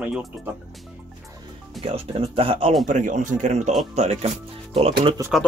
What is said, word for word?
juttu, mikä olisi pitänyt tähän alun perinkin onneksi kerännyt ottaa. Eli tuolla kun nyt jos katsoo